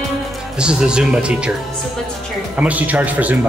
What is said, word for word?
This is the Zumba teacher. Zumba teacher. How much do you charge for Zumba?